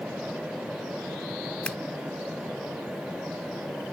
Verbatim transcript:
(no speech)